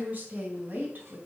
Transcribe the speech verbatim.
You're staying late with